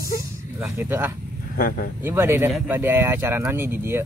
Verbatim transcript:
Lah gitu ah. Ieu bade bade aya acara nani di dieu.